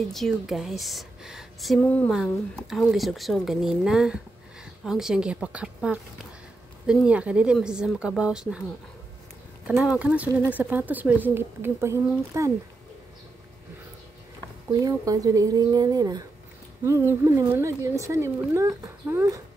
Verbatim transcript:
You guys, si Mungmang akong gisugso ganina, akong siyang gihapak-hapak dunya kay dili masisa makabawas na ho. Kanawang kana sula nagsapatos mo isang gipahimutan. Kuyaw ka dyan iringan nila. Hmm, mani mo na, ginsan mo na, ha?